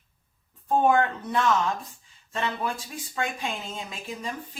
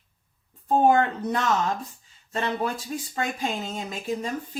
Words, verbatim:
four knobs that I'm going to be spray painting and making them